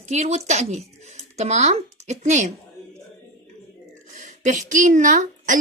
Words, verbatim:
التذكير والتأنيث. تمام. اثنين بيحكي لنا